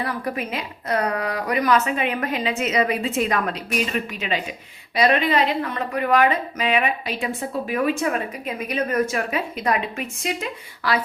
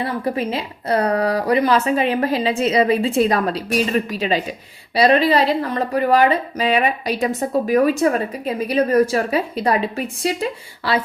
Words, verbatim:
നമുക്ക് പിന്നെ ഒരു മാസം കഴിയുമ്പോൾ ഹെന്ന ഇത് ചെയ്താൽ മതി വീണ്ടും റിപ്പീറ്റഡ് ആയിട്ട്. വേറൊരു കാര്യം, നമ്മളിപ്പോൾ ഒരുപാട് വേറെ ഐറ്റംസ് ഒക്കെ ഉപയോഗിച്ചവർക്ക്, കെമിക്കൽ ഉപയോഗിച്ചവർക്ക് ഇത് അടുപ്പിച്ചിട്ട് ആ